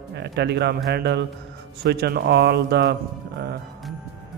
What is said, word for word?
uh, Telegram handle, switch on all the uh,